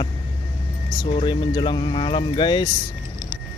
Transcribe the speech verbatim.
Sore menjelang malam guys.